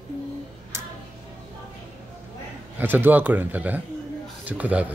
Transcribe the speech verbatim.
আচ্ছা দোয়া করেন তাহলে, হ্যাঁ? আচ্ছা, খুদা হাফেজ।